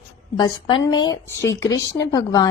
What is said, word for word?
बचपन में श्री कृष्ण भगवान